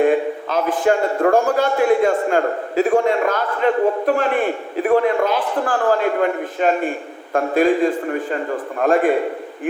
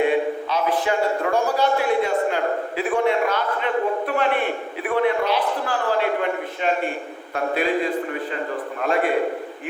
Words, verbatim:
ఆ విషయాన్ని దృఢముగా తెలియజేస్తున్నాడు. ఇదిగో నేను రాసిన ఉత్తమని, ఇదిగో నేను రాస్తున్నాను అనేటువంటి విషయాన్ని తను తెలియజేస్తున్న విషయాన్ని చూస్తున్నాను. అలాగే